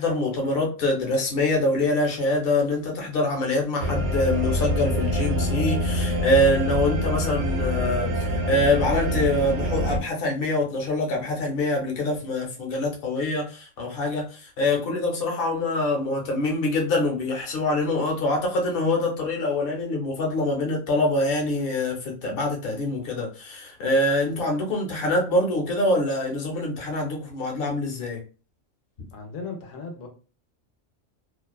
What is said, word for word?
تحضر مؤتمرات رسمية دولية لها شهادة، إن أنت تحضر عمليات مع حد مسجل في الجي ام سي، لو أنت مثلا آه، عملت بحو- أبحاث علمية واتنشر لك أبحاث علمية قبل كده في في مجلات قوية أو حاجة. آه، كل ده بصراحة هما مهتمين بيه جدا وبيحسبوا عليه نقط، وأعتقد إن هو ده الطريق الأولاني للمفاضلة ما بين الطلبة يعني آه، في الت- بعد التقديم وكده. آه، أنتوا عندكم امتحانات برضو وكده، ولا نظام الامتحان عندكم في المعادلة عامل إزاي؟ عندنا امتحانات